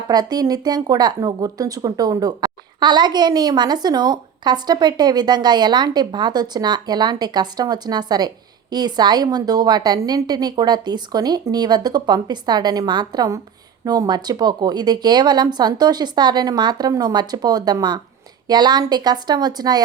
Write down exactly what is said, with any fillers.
ప్రతి నిత్యం కూడా నువ్వు గుర్తుంచుకుంటూ ఉండు. అలాగే నీ మనసును కష్టపెట్టే విధంగా ఎలాంటి బాధ వచ్చినా ఎలాంటి కష్టం వచ్చినా సరే ఈ సాయి ముందు వాటన్నింటినీ కూడా తీసుకొని నీ వద్దకు పంపిస్తాడని మాత్రం నువ్వు మర్చిపోకు. ఇది కేవలం సంతోషిస్తాడని మాత్రం నువ్వు మర్చిపోవద్దమ్మా. ఎలాంటి కష్టం వచ్చినా